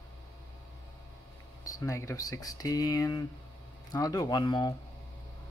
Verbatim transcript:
It's negative sixteen. I'll do one more.